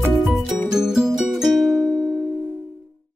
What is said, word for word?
(no speech)